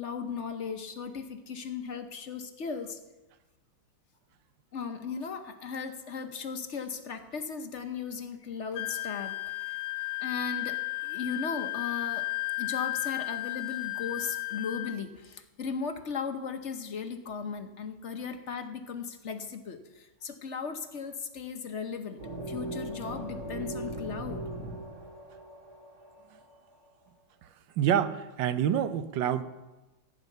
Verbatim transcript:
cloud knowledge, certification helps show skills. Um, you know, helps help show skills. Practice is done using cloud stack, and you know, uh, jobs are available goes globally. Remote cloud work is really common, and career path becomes flexible. So cloud skills stays relevant. Future job depends on cloud. Yeah, and you know, cloud